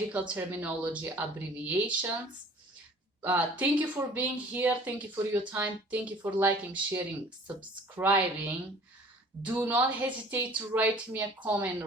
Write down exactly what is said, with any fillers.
medical terminology abbreviations. Uh, thank you for being here. Thank you for your time. Thank you for liking, sharing, subscribing. Do not hesitate to write me a comment